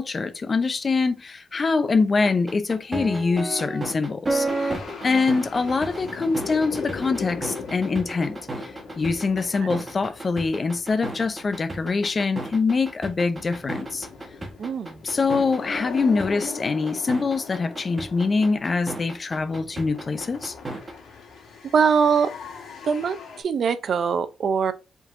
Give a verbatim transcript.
culture to understand how and when it's okay to use certain symbols. And a lot of it comes down to the context and intent. Using the symbol thoughtfully instead of just for decoration can make a big difference. Mm. So, have you noticed any symbols that have changed meaning as they've traveled to new places? Well, the monkey neko or